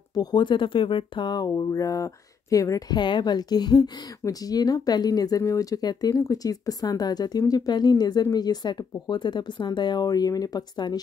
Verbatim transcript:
बहुत ज़्यादा फेवरेट था और फेवरेट है, बल्कि मुझे ये ना पहली नज़र में वो जो कहते हैं ना कोई चीज़ पसंद आ जाती है, मुझे पहली नज़र में ये सेट बहुत ज़्यादा पसंद आया और ये मैंने पाकिस्तानी